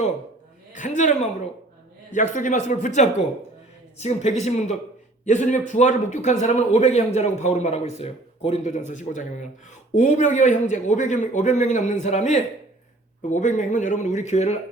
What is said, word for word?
간절한 마음으로 약속의 말씀을 붙잡고 지금 백이십 문도 예수님의 부활을 목격한 사람은 오백의 형제라고 바울은 말하고 있어요. 고린도전서 십오 장에 보면 오백여 형제, 오백 명이 넘는 사람이 오백 명이면 여러분 우리 교회를